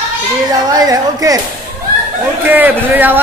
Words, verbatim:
Berdiri dah baik. Okey. Okey, berdiri dah baik.